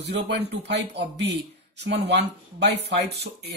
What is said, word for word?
zero point two five of b সমান one by five